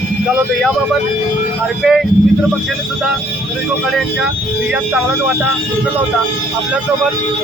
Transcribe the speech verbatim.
चालवतो. याबाबत R P I मित्र पक्षाने सुद्धा सुरेश बोकाडे यांच्या यात चांगलाच वाटा उचलला होता. आपल्यासोबत